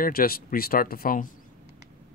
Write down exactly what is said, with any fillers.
Just restart the phone.